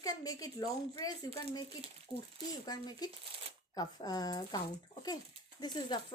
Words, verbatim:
You can make it long dress, you can make it kurti, you can make it cuff, uh, gown. Okay, this is the